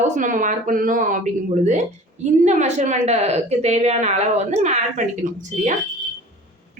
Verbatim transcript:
Blouse நம்ம mark பண்ணணும் அப்படிங்கும் பொழுது இந்த மெஷர்மெண்ட்டுக்கு தேவையான அளவை வந்து நம்ம ஆட் பண்ணிக்கணும். சரியா?